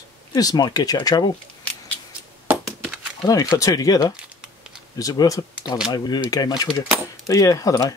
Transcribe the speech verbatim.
This might get you out of trouble. I don't know if you put two together. Is it worth it? I don't know. We really game much, would you? But yeah, I don't know.